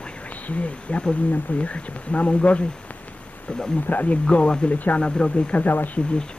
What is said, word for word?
Właściwie ja powinnam pojechać, bo z mamą gorzej. Podobno prawie goła wyleciała na drogę i kazała się wieść